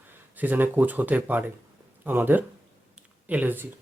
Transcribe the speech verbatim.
সিজনে কোচ হতে পারে আমাদের এলএসজি।